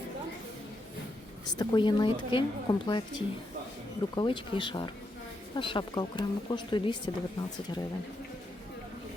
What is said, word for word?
З такої нитки в комплекті рукавички і шар. А шапка окремо коштує двісті дев'ятнадцять гривень.